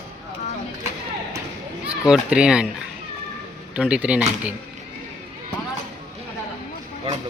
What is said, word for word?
Score three nine. twenty-three nineteen.